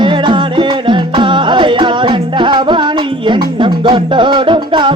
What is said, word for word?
கொண்டோடும்